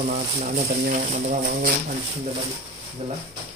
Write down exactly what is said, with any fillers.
நான் நான் தனியாக நம்ம தான் வாங்குவோம் அந்த மாதிரி இதெல்லாம்